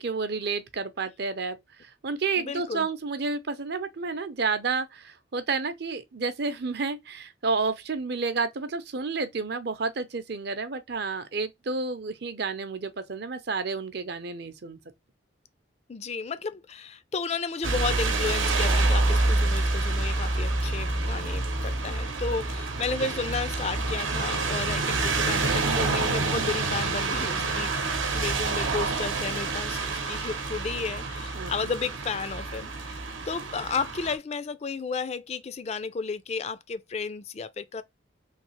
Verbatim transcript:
कि वो रिलेट कर पाते हैं रैप। उनके एक दो बिल्कुल। सॉन्ग्स मुझे भी पसंद है, बट मैं ना ज़्यादा होता है ना कि जैसे मैं ऑप्शन मिलेगा तो मतलब सुन लेती हूँ, मैं बहुत अच्छे सिंगर हैं, बट हाँ, एक दो ही गाने मुझे पसंद है, मैं सारे उनके गाने नहीं सुन सकती। जी, मतलब तो उन्होंने मुझे बहुत इन्फ्लुएंस किया था कि आप इसको सुनो, इसको सुनो, ये काफ़ी अच्छे गाने करता है। तो मैंने फिर सुनना स्टार्ट किया था और आई थिंक उसके बाद तो मैं मैं बहुत बड़ी फ़ैन बन गई उसकी। मेरे जो मेरे पोस्टर्स हैं मेरे पास उसकी खुद खुद ही है। हाँ। I was a big fan of him. तो आपकी लाइफ़ में ऐसा कोई हुआ है कि किसी गाने को लेके आपके फ्रेंड्स या फिर